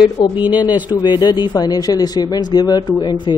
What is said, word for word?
Opinion as to whether the financial statements give a true and fair